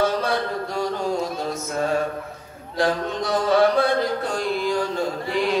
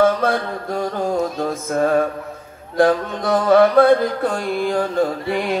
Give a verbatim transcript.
আমার দরুদ সালাম গো আমার কইও নবী